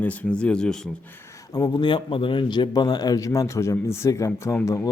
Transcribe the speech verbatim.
isminizi yazıyorsunuz. Ama bunu yapmadan önce bana Ercüment Hocam Instagram kanalından